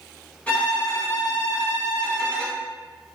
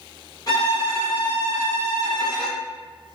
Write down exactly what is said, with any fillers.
(no speech)